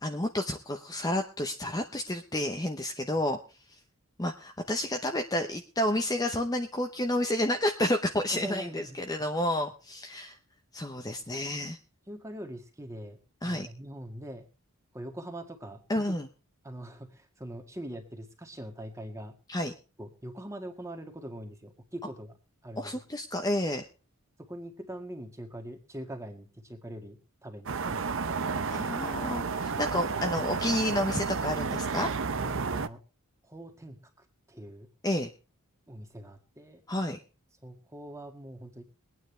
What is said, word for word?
あの、もっとそこ、さらっとし、さらっとしてるって変ですけど、まあ、私が食べた、行ったお店がそんなに高級なお店じゃなかったのかもしれないんですけれども、そうですね。中華料理好きで、あの、はい。日本で、こう横浜とか、す、うん。あの、その趣味でやってるスカッシュの大会が、はい。こう横浜で行われることが多いんですよ。大きいこあ、とがあるあ、んで。そうですか。ええ。そこに行くたんびに中華料、中華街に行って中華料理食べに行ってますね。ああ。なんか、あの、お気に入りのお店とかあるんですか？あの、方天閣っていうええ。お店があって、はい。そこはもう本当に